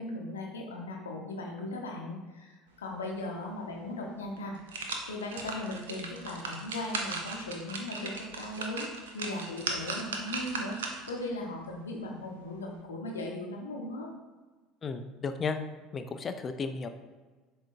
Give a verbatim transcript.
Áp dụng ra cái phần rap phụ như vậy luôn đó bạn. Còn bây giờ mà bạn muốn đọc nhanh ha, thì bạn có thể mình tìm cái bài bản quan mà có sự những thay đổi to lớn như là bị lửa nữa, đôi khi là họ cần viết bằng ngôn ngữ gần gũi mà dễ hiểu lắm luôn á. Ừm, được nha, mình cũng sẽ thử tìm hiểu.